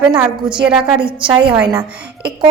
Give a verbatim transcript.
আর গুছিয়ে রাখার ইচ্ছাই হয় না।